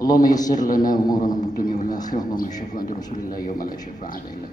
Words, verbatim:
اللهم يسر لنا أمورنا من الدنيا والآخرة اللهم اشف عند رسول الله يوم لا شفاعة إلا